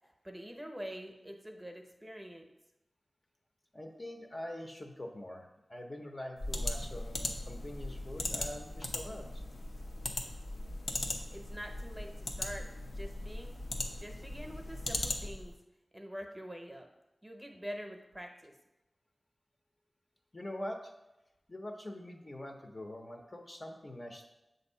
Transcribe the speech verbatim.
But either way, it's a good experience. I think I should cook more. I've been relying too much on convenience food and restaurants. It's not too late to start. Just being just begin with the simple things and work your way up. You'll get better with practice. You know what? You've actually made me want to go and cook something nice